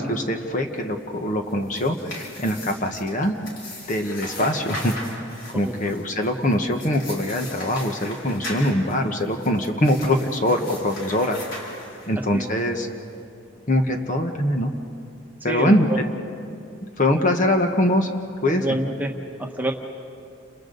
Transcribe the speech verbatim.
que usted fue que lo, lo conoció en la capacidad del espacio. Como que usted lo conoció como colega de trabajo, usted lo conoció en un bar, usted lo conoció como profesor o profesora. Entonces, como que todo depende, ¿no? Pero sí, bueno, fue un placer hablar con vos. Cuídense. Igualmente, hasta luego.